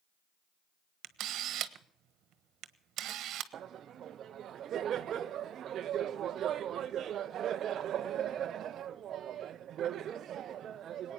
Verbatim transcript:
(no speech)